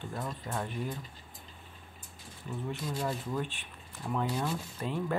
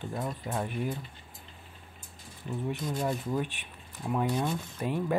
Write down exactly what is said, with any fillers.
Legal, ferrageiro. Os últimos ajustes. Amanhã tem